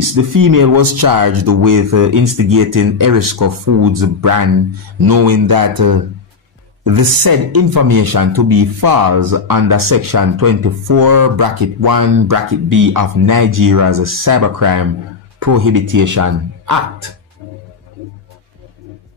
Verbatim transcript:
The female was charged with uh, instigating Erisco Foods brand, knowing that uh, the said information to be false under section twenty-four bracket one bracket B of Nigeria's Cybercrime Prohibition Act.